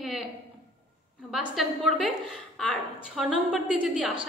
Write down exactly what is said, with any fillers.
Bus stand পড়বে। আর ছ নম্বর দিয়ে যদি আসা